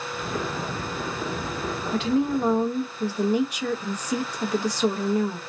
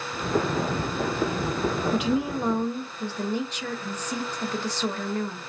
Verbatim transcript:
For to me alone was the nature and seat of the disorder known.